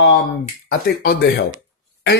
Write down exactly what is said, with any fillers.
Um, I think Underhill.